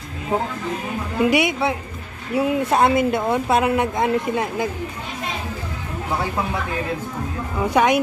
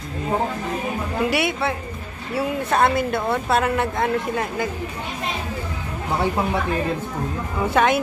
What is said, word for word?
Hindi, ba, yung sa amin doon, parang nag-ano sila, nag... Baka ibang materials po yun. Oh, sa